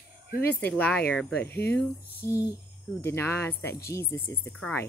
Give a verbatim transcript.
Who is the liar but who he who denies that Jesus is the Christ?